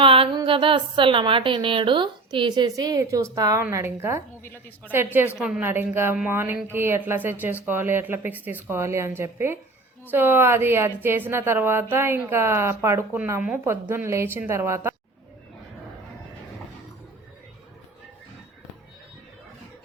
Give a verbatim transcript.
ఆగం కదా అస్సలు నా మాట వినేడు, తీసేసి చూస్తా ఉన్నాడు. ఇంకా సెట్ చేసుకుంటున్నాడు, ఇంకా మార్నింగ్కి ఎట్లా సెట్ చేసుకోవాలి, ఎట్లా పిక్స్ తీసుకోవాలి అని చెప్పి. సో అది అది చేసిన తర్వాత ఇంకా పడుకున్నాము. పొద్దున్న లేచిన తర్వాత